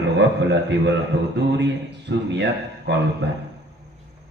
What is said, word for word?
al-ghaflati wal huduri sumiyat qalban.